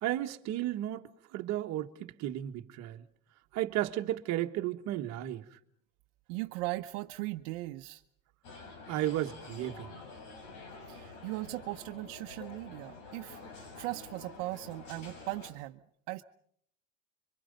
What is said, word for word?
I am still not over the orchid killing betrayal. I trusted that character with my life. You cried for three days. I was grieving. You also posted on social media. If trust was a person, I would punch them. I